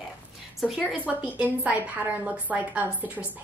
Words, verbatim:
So here is what the inside pattern looks like of Citrus Paste.